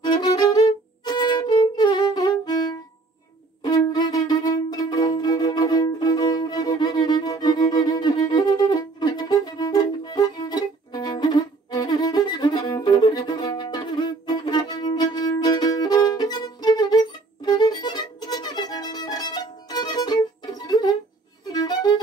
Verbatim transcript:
(no speech)